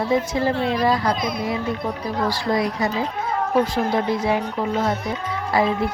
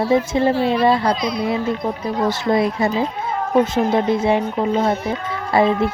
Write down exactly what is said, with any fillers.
আমাদের ছেলে মেয়েরা হাতে মেহেন্দি করতে বসলো, এখানে খুব সুন্দর ডিজাইন করলো হাতে। আর এদিকে